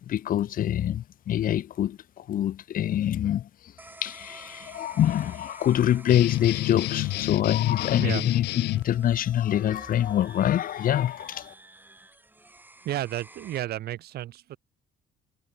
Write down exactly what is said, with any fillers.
because uh, A I could could um, could replace their jobs. So I need I need, Yeah. I need an international legal framework, right? Yeah. Yeah, that yeah, that makes sense. But